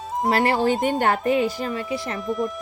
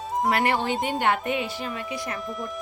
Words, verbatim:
মানে ওই দিন রাতে এসে আমাকে শ্যাম্পু করতে